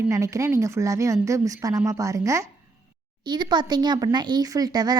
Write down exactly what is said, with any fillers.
நினைக்கிறேன். நீங்கள் ஃபுல்லாகவே வந்து மிஸ் பண்ணாமல் பாருங்கள். இது பார்த்தீங்க அப்படின்னா ஈஃபில் டவர்